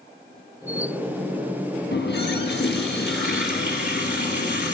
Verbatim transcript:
(no speech)